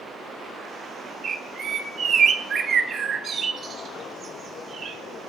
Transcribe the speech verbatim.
(no speech)